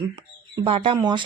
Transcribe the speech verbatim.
বাটা মশলা